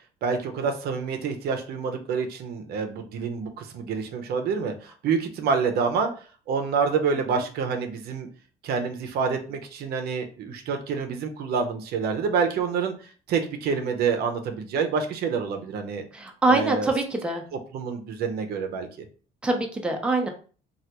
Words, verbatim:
Belki o kadar samimiyete ihtiyaç duymadıkları için, eee, bu dilin bu kısmı gelişmemiş olabilir mi? Büyük ihtimalle de ama onlar da böyle başka, hani, bizim kendimizi ifade etmek için, hani, üç dört kelime bizim kullandığımız şeylerde de belki onların tek bir kelimede anlatabileceği başka şeyler olabilir. Hani, Aynen, eee, s tabii ki de. toplumun düzenine göre belki. Tabii ki de, aynen.